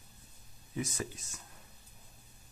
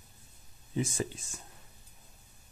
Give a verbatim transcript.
e seis.